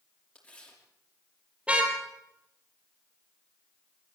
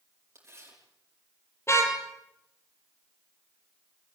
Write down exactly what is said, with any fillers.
(no speech)